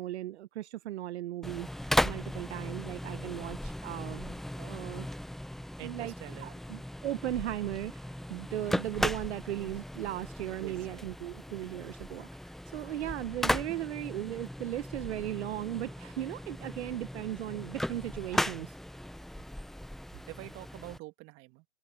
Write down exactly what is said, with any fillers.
Nolan, uh, Christopher Nolan movies multiple times. Like I can watch um, uh, like Interstellar. Oppenheimer, the, the the one that released last year, maybe Yes. I think two, two years ago. So yeah, the, there is a very list, the list is very long, but you know it again depends on different situations. If I talk about Oppenheimer,